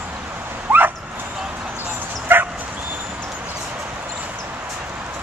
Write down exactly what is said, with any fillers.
(no speech)